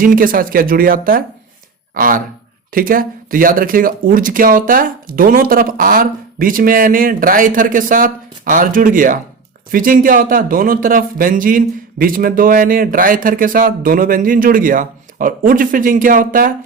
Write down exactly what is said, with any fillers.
जिन के साथ क्या जुड़ जाता है, आर। ठीक है, तो याद रखिएगा ऊर्ज क्या होता है, दोनों तरफ आर, बीच में एन ए, ड्राई ईथर के साथ आर जुड़ गया। फिजिंग क्या होता है, दोनों तरफ बेंजीन, बीच में दो एन ए, ड्राई ईथर के साथ दोनों बेंजीन जुड़ गया। और ऊर्ज फिजिंग क्या होता है,